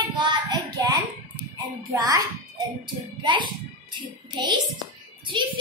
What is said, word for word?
God again and brush and toothbrush, toothpaste, three